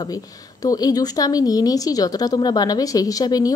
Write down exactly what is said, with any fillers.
হবে। তো এই জুসটা আমি নিয়ে নিয়েছি, যতটা তোমরা বানাবে সেই হিসাবে নিও।